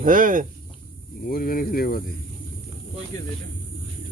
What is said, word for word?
হ্যাঁ মুরগি নিয়ে